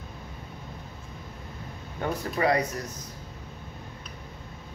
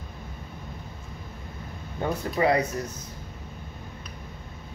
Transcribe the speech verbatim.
No surprises.